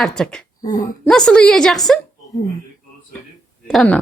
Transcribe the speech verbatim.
Artık. Hı. Nasıl uyuyacaksın? Hı. Tamam.